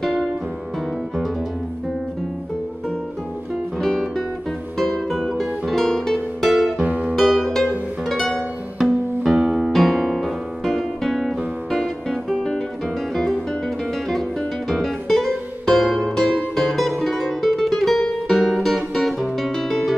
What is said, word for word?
(no speech)